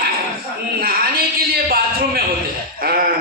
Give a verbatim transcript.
नहाने के लिए बाथरूम में होते हैं। हाँ।